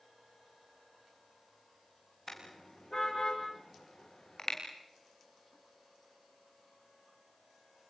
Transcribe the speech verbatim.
(no speech)